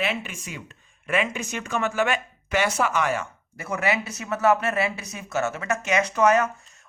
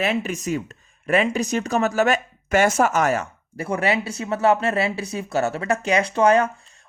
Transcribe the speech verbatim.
Rent received, rent received का मतलब है पैसा आया। देखो रेंट रिसीव मतलब आपने रेंट रिसीव करा तो बेटा कैश तो आया,